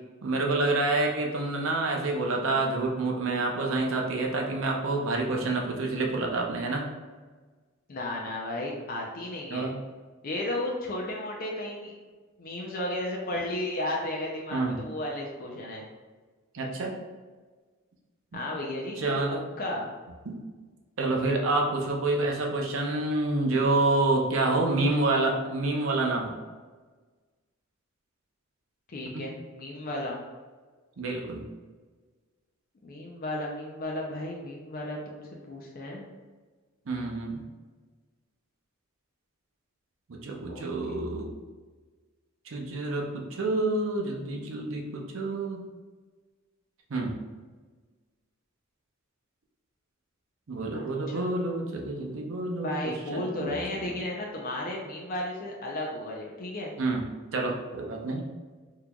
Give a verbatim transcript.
मेरे को लग रहा है कि तुमने ना ऐसे ही बोला था झूठ मूठ में, आपको साइंस आती है ताकि मैं आपको भारी क्वेश्चन ना पूछूं, इसलिए बोला था आपने, है ना? ना ना भाई, आती नहीं है। और ये तो कुछ छोटे मोटे कहीं मीम्स वगैरह से पढ़ ली, याद रहेगा दिमाग में, तो हम्म। वो वाले क्वेश्चन है। अच्छा। हाँ भैया जी, चलो। पक्का। चलो फिर आप पूछो कोई ऐसा क्वेश्चन जो क्या हो, मीम वाला, मीम वाला ना हो। ठीक है, मीम वाला। बिल्कुल। मीम वाला, मीम वाला भाई, मीम वाला तुमसे पूछते हैं। हम्म हम्म। पूछो पूछो। ओके। पूछो जरा पूछो, जल्दी जल्दी पूछो। हम्म। बोलो बोलो अच्छा बोलो, जल्दी जल्दी बोलो भाई, क्वेश्चन बोल तो रहे हैं पूछो। लेकिन है ना, तुम्हारे मीम वाले से अलग होगा ये, ठीक है। हम्म। चलो कोई बात नहीं।